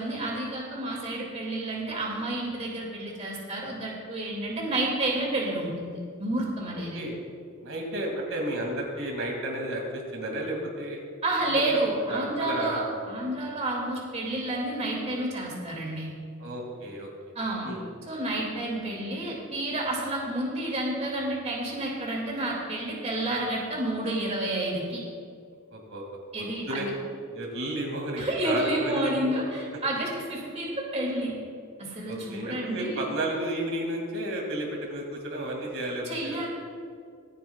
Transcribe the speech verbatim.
అది కాక మా సైడ్ పెళ్ళిళ్ళంటే అమ్మాయి ఇంటి దగ్గర పెళ్లి చేస్తారు. దట్ టూ ఏంటంటే నైట్ టైమే పెళ్లి ఉంటుంది. ముహూర్తం అనేది. ఓకే. నైటే అంటే మీ అందరికి నైట్ అనేది అనిపిచ్చిందనా? లేకపోతే అహా! లేదు. ఆహ్, అలా ఆంధ్రాలో, ఆంధ్రాలో ఆల్‌మోస్ట్ పెళ్ళిళ్ళన్నీ నైట్ టైమే చేస్తారండి. ఓకే. ఓకే. ఆ! హ్మ్. సో, నైట్ టైమ్ పెళ్లి. తీరా అసలు నాకు ముందు ఇదెంతకంటే టెన్షన్ ఎక్కడంటే నా పెళ్లి తెల్లారి గట్ట మూడు ఇరవై ఐదుకి. అబ్బబ్బబ్బా! ఏది పొద్దున్నే అది ఎర్లీ మార్నింగ్ ఎర్లీ దాటుకుని మార్నింగ్ ఆగస్ట్ ఫిఫ్టీన్త్ పెళ్లి. అసలు ఓకే. అంటే మీరు చూడండి పద్నాలుగు ఈవినింగ్ నుంచే పెళ్లి పీటల మీద కూర్చోడం అవన్నీ చేయాలేమో మీరు. చెయ్యాలి.